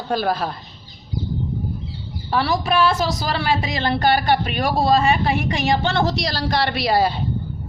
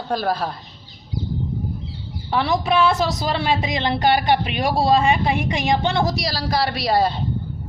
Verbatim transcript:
सफल रहा है। अनुप्रास और स्वर मैत्री अलंकार का प्रयोग हुआ है, कहीं कहीं अपनहुति अलंकार भी आया है।